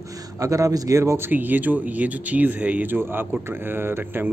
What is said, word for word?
अगर आप इस गियर बॉक्स की ये जो ये जो चीज़ है, ये जो आपको रेक्टेंगुलर